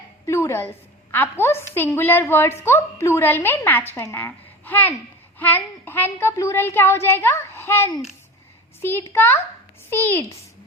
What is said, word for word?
Plurals, आपको singular words को plural में मैच करना है। हैन, हैन हैन का प्लूरल क्या हो जाएगा? हैंस। सीड का सीड्स,